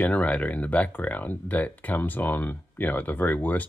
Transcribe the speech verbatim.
generator in the background that comes on, you know, at the very worst